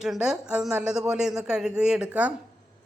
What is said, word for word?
ണ്ട് അത് നല്ലതുപോലെ ഒന്ന് കഴുകിയെടുക്കാം.